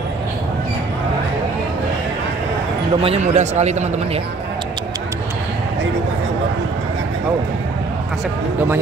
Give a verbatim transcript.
Domanya mudah sekali teman-teman ya. Oh, kasep domanya.